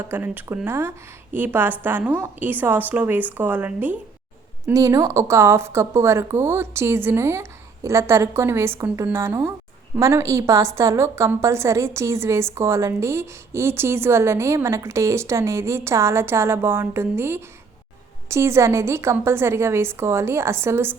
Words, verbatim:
పక్కన ఉంచుకున్న ఈ పాస్తాను ఈ సాస్లో వేసుకోవాలండి. నేను ఒక హాఫ్ కప్పు వరకు చీజ్ని ఇలా తరుక్కొని వేసుకుంటున్నాను. మనం ఈ పాస్తాలో కంపల్సరీ చీజ్ వేసుకోవాలండి. ఈ చీజ్ వల్లనే మనకు టేస్ట్ అనేది చాలా చాలా బాగుంటుంది. చీజ్ అనేది కంపల్సరీగా వేసుకోవాలి, అస్సలు